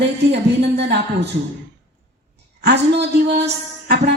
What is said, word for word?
હૃદયથી અભિનંદન આપું છું. આજનો દિવસ આપણા